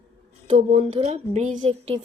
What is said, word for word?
তো বন্ধুরা, ব্রিজ একটি